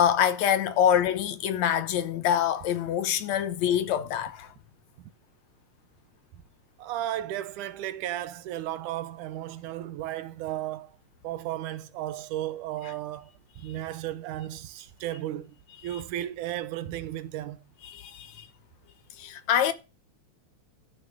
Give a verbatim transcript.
Uh, I can already imagine the emotional weight of that. I definitely carries a lot of emotional weight. The performance also uh, natural and stable. You feel everything with them. I